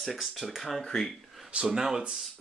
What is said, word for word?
six to the concrete, so now it's